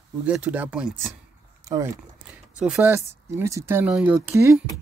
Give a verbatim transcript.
we'll get to that point. All right, so first you need to turn on your key.